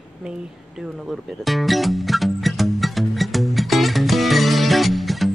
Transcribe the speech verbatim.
me doing a little bit of